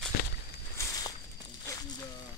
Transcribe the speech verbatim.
juga